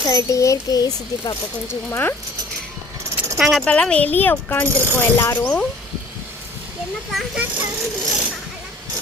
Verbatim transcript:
சொல்லிட்டு இயற்கையை சுற்றி பார்ப்போம் கொஞ்சமா. நாங்கள் இப்போல்லாம் வெளியே உட்காந்துருக்கோம் எல்லாரும்.